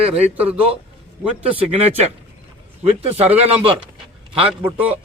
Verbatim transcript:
ರೈತರದು with signature with survey number ಹಾಕ್ಬಿಟ್ಟು